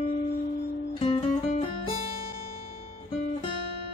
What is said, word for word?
(no speech)